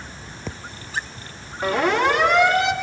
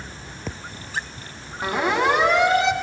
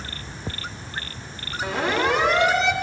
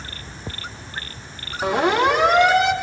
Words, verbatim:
(no speech)